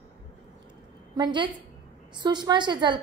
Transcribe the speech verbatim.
म्हणजेच सुषमा शेजाल